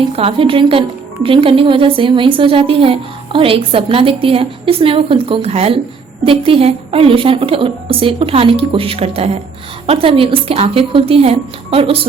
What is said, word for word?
काफी ड्रिंक कर, ड्रिंक करने की वजह से वहीं सो जाती है और एक सपना देखती है जिसमें वो खुद को घायल देखती है और ल्यूशियन उठे उसे उठाने की कोशिश करता है और तभी उसकी आंखें खुलती हैं और उस